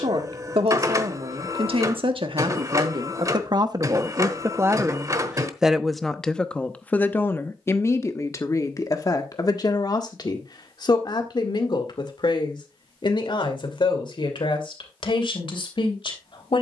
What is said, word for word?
Short, the whole ceremony contained such a happy blending of the profitable with the flattering, that it was not difficult for the donor immediately to read the effect of a generosity so aptly mingled with praise in the eyes of those he addressed. Temptation to speech.